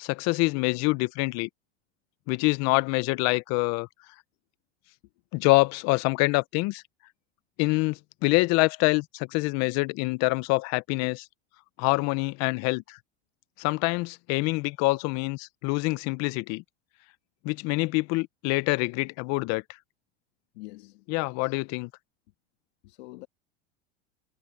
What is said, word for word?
success is measured differently, which is not measured like uh, jobs or some kind of things. In village lifestyle, success is measured in terms of happiness, harmony, and health. Sometimes aiming big also means losing simplicity, which many people later regret about that. Yes. Yeah, what do you think?